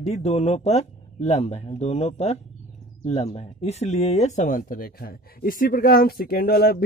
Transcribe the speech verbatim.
D दोनों पर लंब है, दोनों पर लंब है, इसलिए ये समांतर रेखा है। इसी प्रकार हम सेकेंड वाला